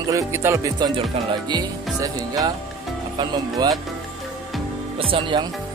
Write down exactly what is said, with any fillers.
kulit kita lebih tonjolkan lagi sehingga akan membuat pesan yang